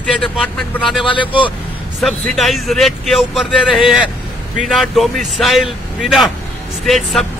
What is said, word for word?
state apartment बनाने वाले को सब्सिडाइज रेट के ऊपर दे रहे हैं, बिना डोमिसाइल, बिना स्टेट सब